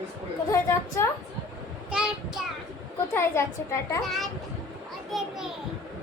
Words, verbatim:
কোথায় যাচ্ছ? টাটা। কোথায় যাচ্ছ টাটা?